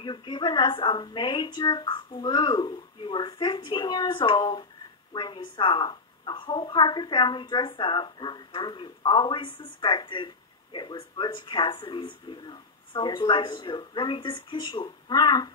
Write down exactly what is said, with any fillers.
You've given us a major clue. You were fifteen years old when you saw a whole Parker family dress up, and you always suspected it was Butch Cassidy's funeral. So bless you. Let me just kiss you.